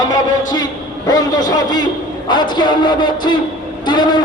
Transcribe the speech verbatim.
আমরা বলছি বন্ধু সাথী, আজকে আমরা দেখছি তৃণমূল